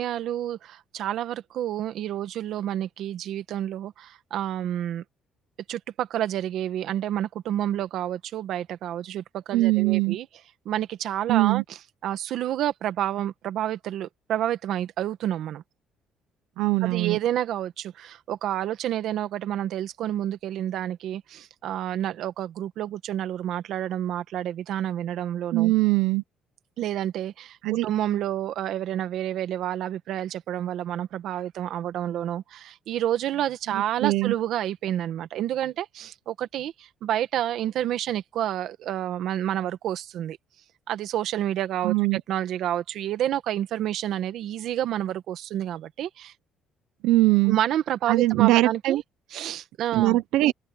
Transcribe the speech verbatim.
నిర్ణయాలు చాలా వరకు ఈ రోజుల్లో మనకి జీవితంలో ఆహ్, హ్మ్, చుట్టుపక్కల జరిగేవి అంటే మన కుటుంబంలో కావచ్చు, బయట కావచ్చు, చుట్టుపక్కల హ్మ్. హ్మ్. జరిగేవి మనకి చాలా హ్మ్. ఆహ్, సులువుగా ప్రభావం ప్రభావితులు ప్రభావితం అయి అవుతున్నాం మనం. అది అవునవును. ఏదైనా కావచ్చు. ఒక ఆలోచన ఏదైనా ఒకటి మనం తెలుసుకొని ముందుకెళ్ళిన దానికి ఆహ్, న ఒక గ్రూప్‌లో కూర్చొని నలుగురు మాట్లాడడం, మాట్లాడే విధానం వినడంలోనూ హ్మ్. లేదంటే అది కుటుంబంలో ఆహ్, ఎవరైనా వేరే వేరే వాళ్ళ అభిప్రాయాలు చెప్పడం వల్ల మనం ప్రభావితం అవ్వడంలోనో, ఈ రోజుల్లో అది చాలా ఓకే. సులువుగా అయిపోయిందనమాట. ఎందుకంటే ఒకటి బయట ఇన్ఫర్మేషన్ ఎక్కువ ఆహ్, మన మన వరకు వస్తుంది. అది సోషల్ మీడియా కావచ్చు, అవును. టెక్నాలజీ కావచ్చు, ఏదైనా ఒక ఇన్ఫర్మేషన్ అనేది ఈజీగా మన వరకు వస్తుంది కాబట్టి, హ్మ్. మనం అది ప్రభావితం అవ్వడానికి డైరెక్ట్‌గా, ఆ! డైరెక్ట్‌గా